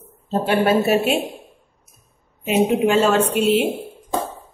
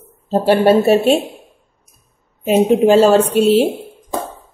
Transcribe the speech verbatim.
ढक्कन बंद करके टेन टू ट्वेल्व आवर्स के लिए